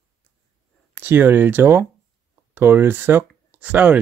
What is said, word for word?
지을조, 돌석, 쌓을